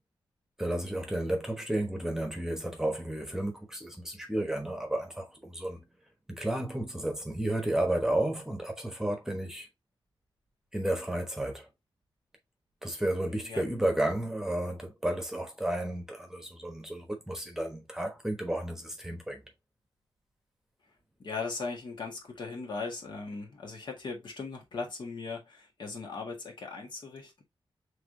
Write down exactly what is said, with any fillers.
Da lasse ich auch den Laptop stehen. Gut, wenn du natürlich jetzt da drauf irgendwelche Filme guckst, ist 'n bisschen schwieriger, ne? Aber einfach um so 'n 'n klaren Punkt zu setzen: „Hier hört die Arbeit auf und ab sofort bin ich in der Freizeit.“ Das wäre so 'n wichtiger Ja. Übergang, äh, d weil das auch dein also so so 'n so 'n Rhythmus in deinen Tag bringt, aber auch in dein System bringt. Ja, das ist eigentlich 'n ganz guter Hinweis. Ähm, also, ich hätte hier bestimmt noch Platz, um mir, ja, so 'ne Arbeitsecke einzurichten.